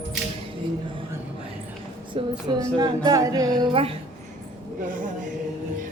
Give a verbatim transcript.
Susunod garawa.